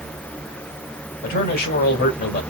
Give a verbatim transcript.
A turn ashore will hurt nobody.